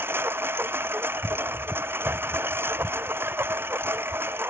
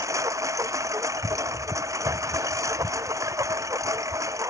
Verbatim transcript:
(no speech)